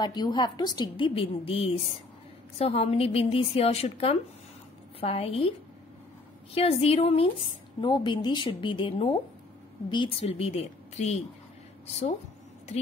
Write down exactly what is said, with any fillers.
but you have to stick the bindis. So how many bindis here should come? five. Here zero means no bindi should be there. No beads will be there. three. So